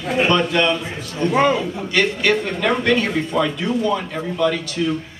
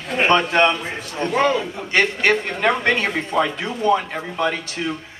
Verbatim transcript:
But um, if, if you've never been here before, I do want everybody to